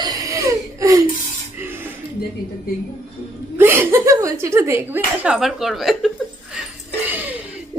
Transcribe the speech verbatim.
বলছি এটা দেখবে আর আবার করবে।